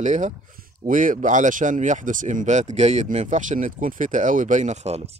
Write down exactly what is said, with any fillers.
عليها وعلشان يحدث انبات جيد. ما ينفعش ان تكون في تقاوي باينه خالص.